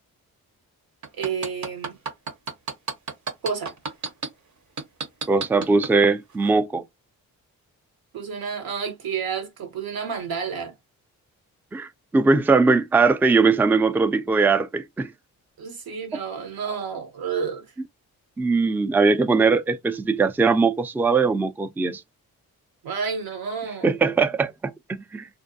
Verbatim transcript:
Eh, cosa. Cosa puse moco. Puse una. Ay, qué asco. Puse una mandala. Tú pensando en arte y yo pensando en otro tipo de arte. Sí, no, no. Ugh. Mm, había que poner, especificar si era moco suave o moco tieso. Ay, no.